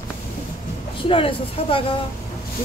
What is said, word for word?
신안에서 사다가